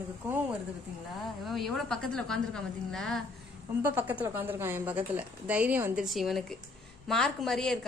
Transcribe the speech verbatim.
எனக்கு கோவம் வருது பாத்தீங்களா? இவன் எவ்வளவு பக்கத்துல உட்காந்துருக்கான் பாத்தீங்களா? ரொம்ப பக்கத்துல உட்காந்துருக்கான் என் பக்கத்துல. தைரியம் வந்துருச்சு இவனுக்கு. மார்க் மாதிரியே இருக்கான்.